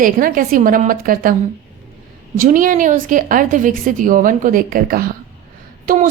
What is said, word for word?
देखना कैसी मरम्मत करता हूँ। जुनिया ने उसके अर्ध विकसित यौवन को देखकर कहा, तुम